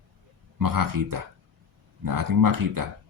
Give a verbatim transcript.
makakita, na ating makita